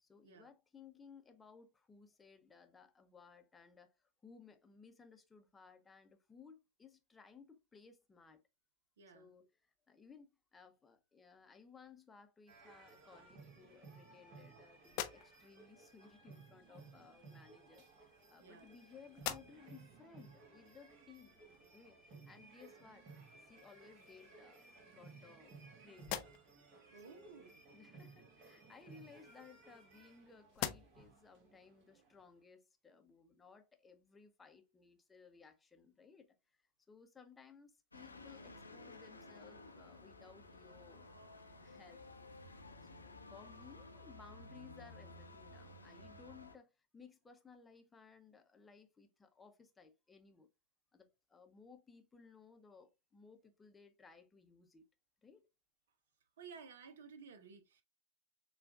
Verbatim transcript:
So you Yeah. are thinking about who said uh, the what, and uh, who mi- misunderstood what, and who is trying to play smart. Yeah. So uh, even uh, f- yeah, I once worked with a colleague who pretended uh, to be extremely sweet in front of a manager, uh, but Yeah. behaved totally different with the team. Okay, and guess what? She always get uh, got the credit. So Oh. I realized that uh, being uh, quiet is sometimes the strongest uh, move. Not every fight needs a reaction, right? So sometimes people expose themselves uh, without your help. So for me, boundaries are everything now. I don't uh, mix personal life and uh, life with uh, office life anymore. Uh, The uh, more people know, the more people they try to use it, right? Oh yeah, yeah, I totally agree.